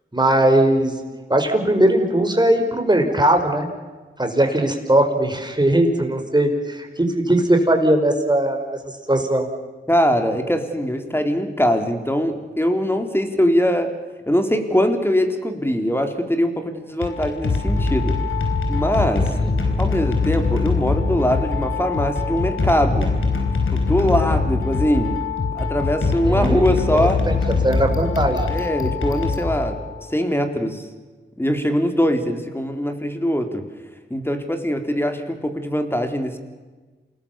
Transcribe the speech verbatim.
Mas eu acho que o primeiro impulso é ir para o mercado, né? Fazer aquele estoque bem feito, não sei. O que, que, que você faria nessa, nessa situação? Cara, é que assim, eu estaria em casa, então eu não sei se eu ia. Eu não sei quando que eu ia descobrir. Eu acho que eu teria um pouco de desvantagem nesse sentido. Mas, ao mesmo tempo, eu moro do lado de uma farmácia, de um mercado. Tipo, do lado, tipo assim, atravesso uma rua só. Essa é a vantagem. É, tipo, eu ando, sei lá, cem metros. E eu chego nos dois, eles ficam um na frente do outro. Então, tipo assim, eu teria acho que um pouco de vantagem nesse